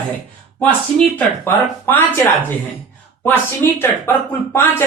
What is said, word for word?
है। पश्चिमी तट पर पांच राज्य हैं। पश्चिमी तट पर कुल पांच